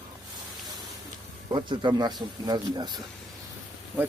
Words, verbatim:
Оце там у нас, у нас м'ясо. Ось